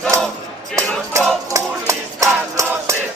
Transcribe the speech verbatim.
(no speech)